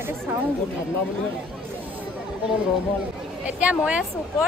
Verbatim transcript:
এতিয়া মই আছো